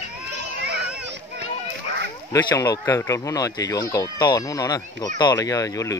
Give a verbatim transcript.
lúc trong lầu cờ trong nó nó chỉ dùng cầu to nó nó nè cầu to là do dùng lử